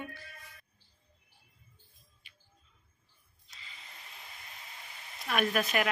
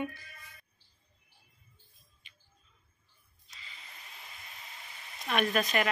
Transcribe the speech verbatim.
आज दशहरा